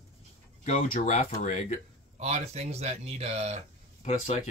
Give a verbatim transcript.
Go Giraffe Rig. A lot of things that need a... Put a psychic